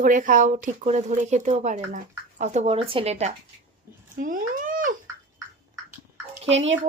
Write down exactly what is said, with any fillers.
ধরে খাও, ঠিক করে ধরে খেতেও পারে না অত বড় ছেলেটা। হুম খেয়ে নিয়ে